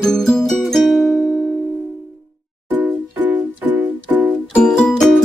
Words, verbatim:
(no speech)